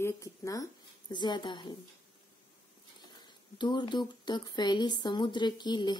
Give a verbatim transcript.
ये कितना ज्यादा है। दूर दूर तक फैली समुद्र की लहर